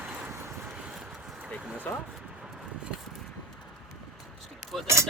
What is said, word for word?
Taking this off. Just gonna put that